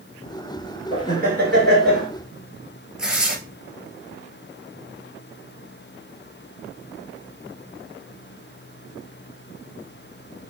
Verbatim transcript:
(no speech)